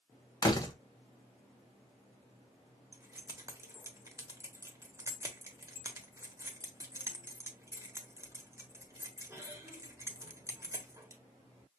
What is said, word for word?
(no speech)